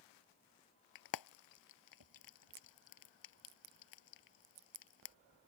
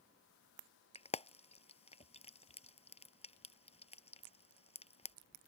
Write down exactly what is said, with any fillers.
(no speech)